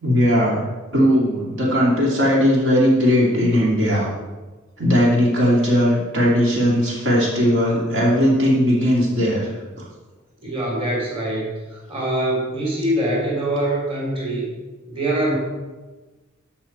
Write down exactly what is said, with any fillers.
Yeah, true. The countryside is very great in India. The agriculture, traditions, festival, everything begins there. Yeah, that's right. Uh, we see that in our country, there are